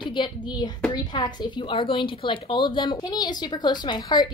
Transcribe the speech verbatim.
to get the three packs if you are going to collect all of them. Penny is super close to my heart